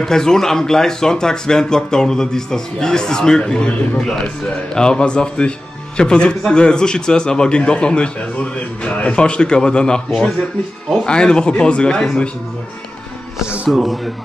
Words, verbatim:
Person am Gleis sonntags während Lockdown oder dies, das. Wie ja, ist das ja, möglich? Im Gleis, ja, ja. ja, war saftig. Ich habe versucht, gesagt, äh, Sushi zu essen, aber ging ja, doch noch nicht. Personen im Gleis. Ein paar Stücke, aber danach, boah. Ich will, sie hat nicht auf eine Woche Pause, gleich noch nicht. So.